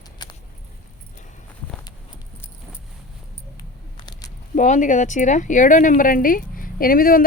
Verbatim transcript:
బాగుంది కదా చీర. ఏడో నెంబర్ అండి. ఎనిమిది వందల